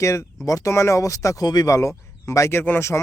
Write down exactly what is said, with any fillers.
বাইকের বর্তমানে অবস্থা খুবই ভালো, বাইকের কোনো